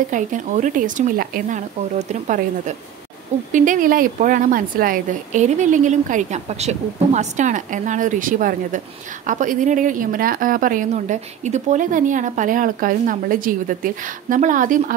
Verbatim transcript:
കഴിക്കാൻ ഒരു ടേസ്റ്റുമില്ല എന്നാണ് ഓരോരുത്തരും പറയുന്നത്. ഉപ്പിൻ്റെ വില ഇപ്പോഴാണ് മനസ്സിലായത്. എരിവില്ലെങ്കിലും കഴിക്കാം, പക്ഷെ ഉപ്പ് മസ്റ്റാണ് എന്നാണ് ഋഷി പറഞ്ഞത്. അപ്പോൾ ഇതിനിടയിൽ യമുന പറയുന്നുണ്ട്, ഇതുപോലെ തന്നെയാണ് പല ആൾക്കാരും നമ്മുടെ ജീവിതത്തിൽ. നമ്മൾ ആദ്യം